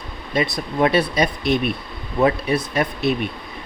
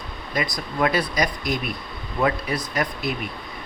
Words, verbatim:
Let's what is F A B? What is F A B?